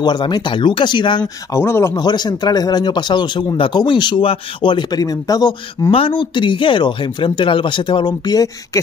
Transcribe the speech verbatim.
guardameta Lucas Zidane, a uno de los mejores centrales del año pasado en segunda como Insúa, o al experimentado Manu Trigueros enfrente del Albacete Balompié, que